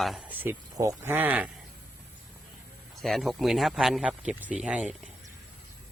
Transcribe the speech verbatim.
สิบหกห้าแสนหกหมื่นห้าพันครับเก็บสีให้